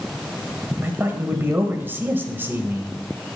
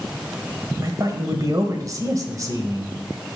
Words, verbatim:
I thought you would be over to see us this evening.